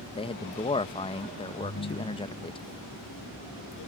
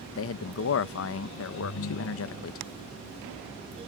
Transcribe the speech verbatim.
They had been glorifying their work too energetically.